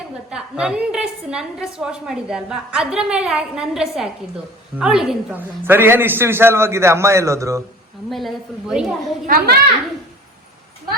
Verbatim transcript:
ಗೊತ್ತಾ, ನನ್ ಡ್ರೆಸ್ ನನ್ ಡ್ರೆಸ್ ವಾಶ್ ಮಾಡಿದೆ ಅಲ್ವಾ, ಅದ್ರ ಮೇಲೆ ನನ್ ಡ್ರೆಸ್ ಹಾಕಿದ್ದು, ಅವಳಿಗೆ ಏನ್ ಪ್ರಾಬ್ಲಮ್? ಸರಿ, ಏನ್ ಇಷ್ಟು ವಿಶಾಲವಾಗಿದೆ? ಅಮ್ಮ ಎಲ್ಲೋದ್ರು? ಅಮ್ಮ ಎಲ್ಲ ಫುಲ್ ಬೋರಿಂಗ್. ಅಮ್ಮ